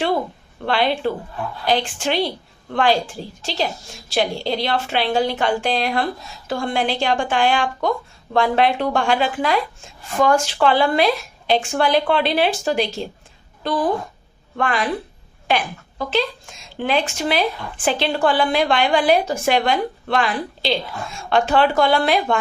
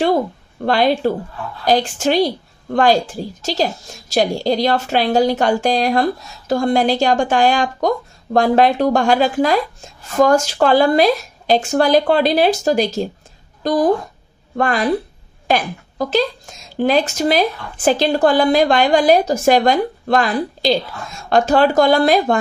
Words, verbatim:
To Y to, x three Y three. ठीक है, चलिए एरिया ऑफ ट्राइंगल निकालते हैं हम। तो हम मैंने क्या बताया आपको, वन बाय टू बाहर रखना है। फर्स्ट कॉलम में एक्स वाले कोऑर्डिनेट्स, तो देखिए to one ten. Okay, next में सेकंड कॉलम में वाई वाले, तो सेवन वन एट, और थर्ड कॉलम में वन